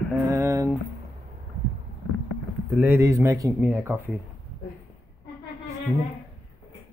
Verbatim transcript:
And the lady is making me a coffee.